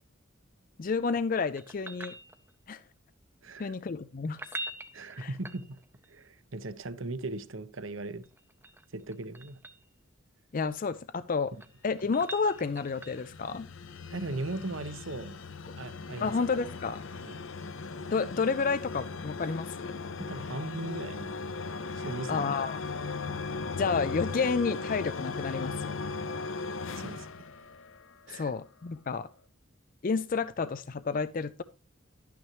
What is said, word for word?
じゅうごねんぐらいで急に急に来ると思います。じゃあちゃんと見てる人から言われる説得力が。いや、そうです。あと、え、リモートワークになる予定ですか？あ、でもリモートもありそう。あ、あ、本当ですか？ど、どれぐらいとかわかります？半分ぐらい。ああ、じゃあ余計に体力なくなりますよ。そうです。そう。なんか、インストラクターとして働いてると、